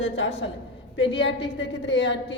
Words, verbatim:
দু হাজার চার সালে। পেডিয়াট্রিক্সের ক্ষেত্রে এআরটি